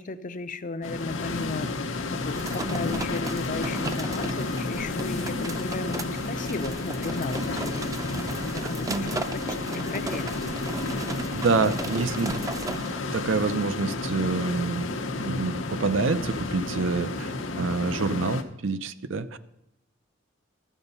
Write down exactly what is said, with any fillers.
что это же еще, наверное, помимо какая еще развивающая информация, это же еще и определяемая красиво, ну, журнала, потому что практически фотография. Да, если такая возможность э, попадается купить э, э, журнал физически, да,